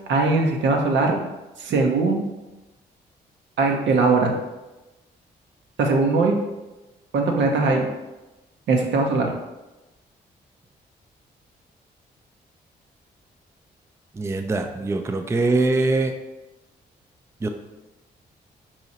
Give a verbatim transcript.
hay en el sistema solar según hay el ahora. O sea, según hoy, ¿cuántos planetas hay en el sistema solar? Mierda, yo creo que... Yo,